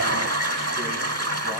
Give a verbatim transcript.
Three, one.